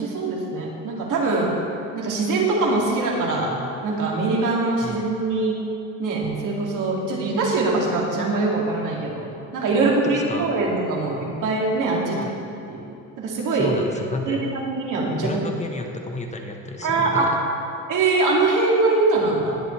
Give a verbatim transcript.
そうですね。なんか多分、なんか自然とかも好きだから、なんかアメリカの自然に、ね、それこそ、ちょっとユタ州の場所が私あんまよくわからないけど、なんかいろいろ国立そうですか。公園とかもいっぱいね、あっちにあってっていう。なんかすごい、そうなんですよ。だって、さん的にはめっちゃグランドキャニオンとかもユタにあったりするんああ、あ、で。ええ、あの辺がユタなんだ。